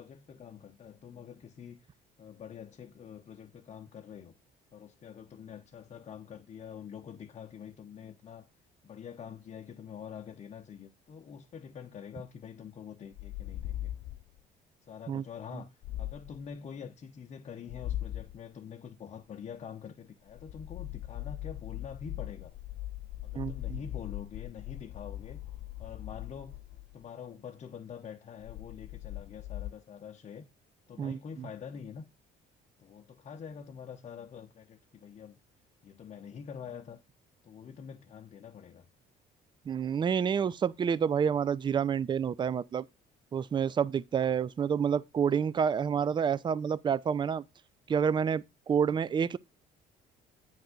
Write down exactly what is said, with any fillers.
Project पे काम करता है। तुम अगर किसी बड़े अच्छे प्रोजेक्ट पे काम कर रहे हो और उस पर अगर तुमने अच्छा सा काम कर दिया, उन लोगों को दिखा कि भाई तुमने इतना बढ़िया काम किया है कि तुम्हें और आगे देना चाहिए, तो उस पर डिपेंड करेगा कि भाई तुमको वो देंगे कि नहीं देंगे सारा हम्म, कुछ। और हाँ, अगर तुमने कोई अच्छी चीज़ें करी हैं उस प्रोजेक्ट में, तुमने कुछ बहुत बढ़िया काम करके दिखाया, तो तुमको वो दिखाना क्या, बोलना भी पड़ेगा। अगर तुम हम्म, नहीं बोलोगे, नहीं दिखाओगे, और मान लो तुम्हारा ऊपर जो बंदा बैठा है वो लेके चला गया सारा का सारा श्रेय, तो भाई कोई हम्म, फायदा नहीं है ना। तो वो तो खा जाएगा तुम्हारा सारा क्रेडिट कि भैया ये तो मैंने ही करवाया था। तो वो भी तुम्हें ध्यान देना पड़ेगा। हम्म, नहीं नहीं, उस सब के लिए तो भाई हमारा जीरा मेंटेन होता है, मतलब उसमें सब दिखता है। उसमें तो मतलब कोडिंग का हमारा तो ऐसा मतलब प्लेटफॉर्म है ना, कि अगर मैंने कोड में एक